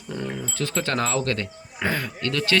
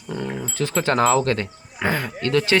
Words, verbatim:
చూసుకోవచ్చాను ఆవుకైతే. ఇది వచ్చేసి